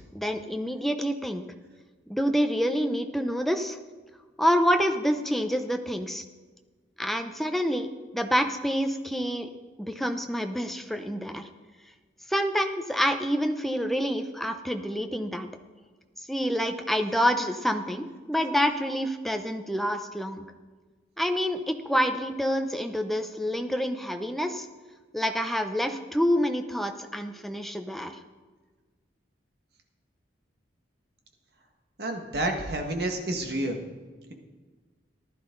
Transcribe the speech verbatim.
then immediately think, do they really need to know this? Or what if this changes the things? And suddenly the backspace key becomes my best friend there. Sometimes I even feel relief after deleting that. See, like I dodged something, but that relief doesn't last long. I mean, it quietly turns into this lingering heaviness, like I have left too many thoughts unfinished there. And that heaviness is real. It